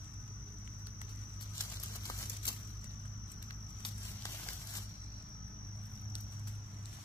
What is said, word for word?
(no speech)